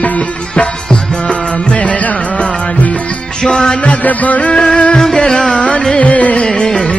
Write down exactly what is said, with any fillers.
मेहरानी शुआनद बंगराने